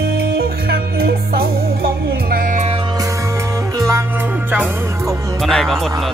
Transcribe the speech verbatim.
Con này có một